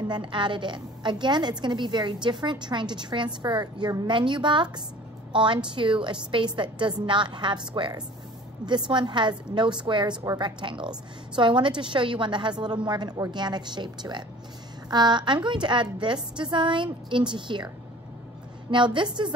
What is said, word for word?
and then add it in. Again, it's gonna be very different trying to transfer your menu box onto a space that does not have squares. This one has no squares or rectangles. So I wanted to show you one that has a little more of an organic shape to it. Uh, I'm going to add this design into here. Now this design